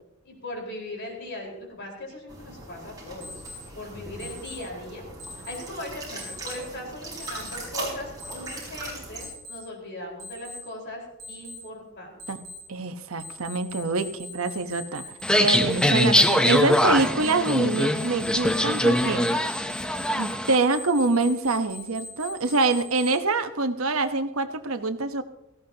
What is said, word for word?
Y por vivir el día a día, lo que pasa es que eso siempre nos pasa a todos, por vivir el día a día. Ahí es como dice, por estar solucionando cosas urgentes, nos olvidamos de las cosas importantes. Exactamente, uy, qué frase sota. Thank you and enjoy your ride. Te dejan como un mensaje, ¿cierto? O sea, en, en esa puntual hacen cuatro preguntas